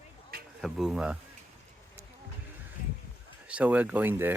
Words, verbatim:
sa bunga. So we're going there.